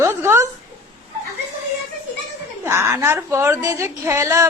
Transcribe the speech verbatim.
ঘোষ ঘোষ আনার পর দিয়ে যে খেলা